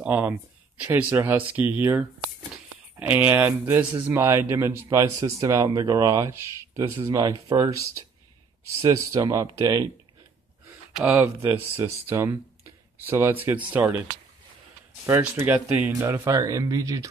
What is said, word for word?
Um, Chaser Husky here, and this is my my system out in the garage. This is my first system update of this system, so let's get started. First, we got the Notifier M V G